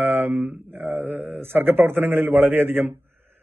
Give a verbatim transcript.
സർഗപ്രവർത്തനങ്ങളിൽ വളരെയധികം